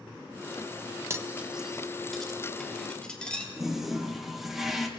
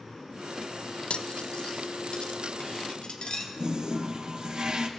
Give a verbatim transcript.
(no speech)